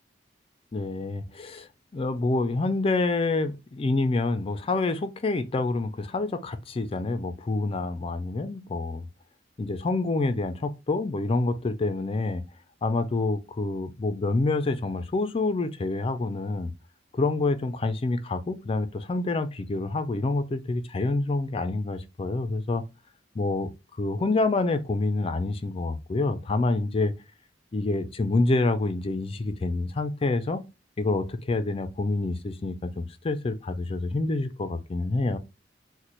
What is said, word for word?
네. 어 뭐 현대인이면 뭐 사회에 속해 있다 그러면 그 사회적 가치잖아요. 뭐 부나 뭐 아니면 뭐 인제 성공에 대한 척도 뭐 이런 것들 때문에 아마도 그 뭐 몇몇의 정말 소수를 제외하고는 그런 거에 좀 관심이 가고 그다음에 또 상대랑 비교를 하고 이런 것들이 되게 자연스러운 게 아닌가 싶어요. 그래서 뭐 그 혼자만의 고민은 아니신 것 같고요. 다만 인제 이게 지금 문제라고 인제 인식이 된 상태에서 이걸 어떻게 해야 되냐 고민이 있으시니까 좀 스트레스를 받으셔서 힘드실 것 같기는 해요.